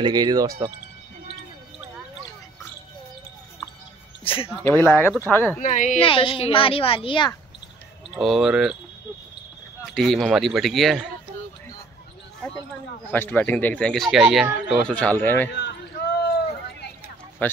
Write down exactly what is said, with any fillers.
चली गई थी दोस्तों। ये मुझे लाया तू उठा गया? नहीं, ये नहीं हमारी वाली है। और टीम हमारी बट गई है। फर्स्ट बैटिंग देखते हैं किसकी आई है। टॉस उछाल रहे हैं।